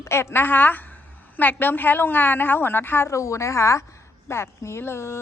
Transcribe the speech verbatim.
เอ็ดนะคะแม็กเดิมแท้โรงงานนะคะหัวน็อตห้ารูนะคะแบบนี้เลย